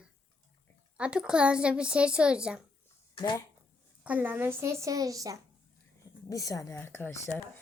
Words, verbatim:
Abi Kur'an'da bir şey söyleyeceğim. Ne? Kur'an'da bir şey söyleyeceğim. Bir saniye arkadaşlar.